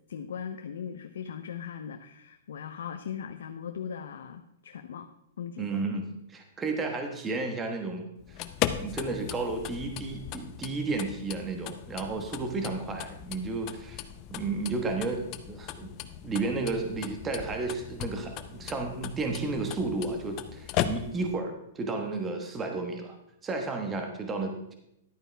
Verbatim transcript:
景观肯定是非常震撼的，我要好好欣赏一下魔都的全貌风景。嗯，可以带孩子体验一下那种真的是高楼第一第一第一电梯啊那种，然后速度非常快，你就你就感觉里边那个里带着孩子那个上电梯那个速度啊，就一一会儿就到了那个四百多米了，再上一下就到了